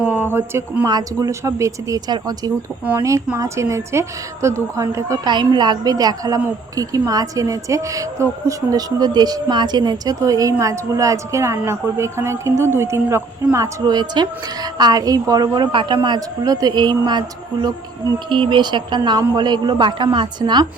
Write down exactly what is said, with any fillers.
হচ্ছে মাছগুলো সব বেছে দিয়েছে। আর যেহেতু অনেক মাছ এনেছে তো দু ঘন্টা তো টাইম লাগবে। দেখালাম ও কী কী মাছ এনেছে, তো খুব সুন্দর সুন্দর দেশি মাছ এনেছে। তো এই মাছগুলো আজকে রান্না করবে। এখানে কিন্তু দুই তিন রকমের মাছ রয়েছে। আর এই বড় বড় বাটা মাছগুলো, তো এই মাছগুলো কি বেশ একটা নাম বলে, এগুলো বাটা মাছ না,